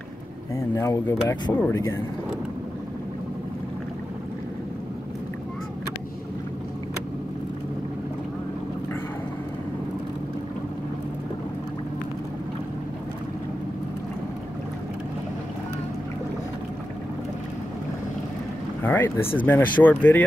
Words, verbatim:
And now we'll go back forward again. All right, this has been a short video.